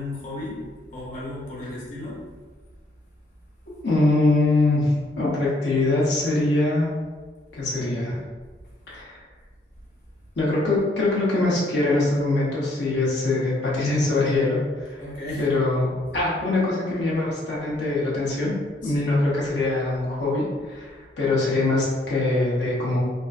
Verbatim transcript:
un hobby o algo por el estilo? Mm, otra actividad sería, ¿qué sería? No, creo que, creo que lo que más quiero en estos momentos sí es eh, patines sobre hielo, Ok. pero, ah, una cosa que me llama bastante la atención, no Sí. creo que sería un hobby, pero sería más que de como